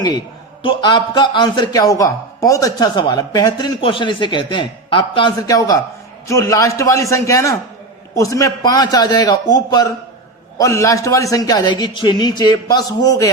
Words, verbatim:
तो आपका आंसर क्या होगा? बहुत अच्छा सवाल है, बेहतरीन क्वेश्चन इसे कहते हैं। आपका आंसर क्या होगा? जो लास्ट वाली संख्या है ना उसमें पांच आ जाएगा ऊपर और लास्ट वाली संख्या आ जाएगी छह नीचे, बस हो गया।